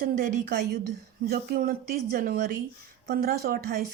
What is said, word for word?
चंदेरी का युद्ध, जो कि उनतीस जनवरी पंद्रह सौ अट्ठाईस